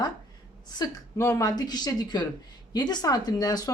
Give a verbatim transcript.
sık normal dikişle dikiyorum. yedi santimden sonra